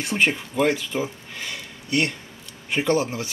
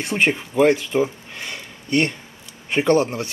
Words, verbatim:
случаев бывает, что и шоколадного цвета.